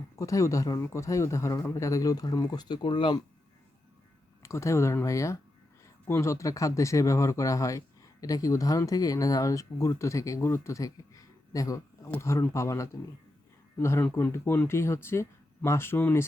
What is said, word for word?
কোথায় উদাহরণ কোথায় উদাহরণ আমরা এতগুলো উদাহরণ মুখস্থ করলাম, কোথায় উদাহরণ ভাইয়া? কোন ছত্রাক খাদ্যে সে ব্যবহার করা হয়, এটা কি উদাহরণ থেকে না গুরুত্ব থেকে? গুরুত্ব থেকে। দেখো উদাহরণ পাবা না তুমি, উদাহরণ কোনটি কোনটি হচ্ছে মাশরুম